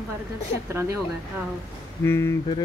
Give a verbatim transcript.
वर्ग क्षेत्रों के हो गए। आहो हम्म फिर